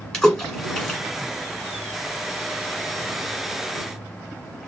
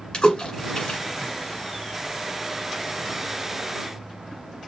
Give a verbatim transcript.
(no speech)